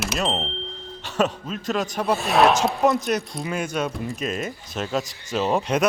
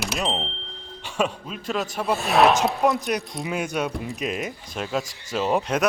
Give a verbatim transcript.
울트라 차 바뀐 거 첫 번째 구매자 분께 제가 직접 배달